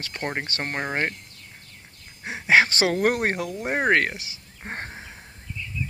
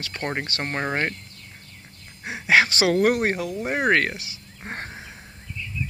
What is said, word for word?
transporting somewhere, right? Absolutely hilarious.